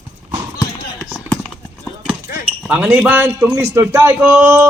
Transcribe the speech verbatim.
Panganiban, tumis, tortay ko!